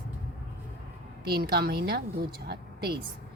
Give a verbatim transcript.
तीन का महीना दो हजार तेईस।